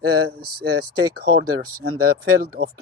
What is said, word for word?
uh, s- uh, stakeholders in the field of